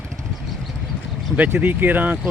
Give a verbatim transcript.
ਵਿੱਚ ਦੀ ਕੇਰਾਂ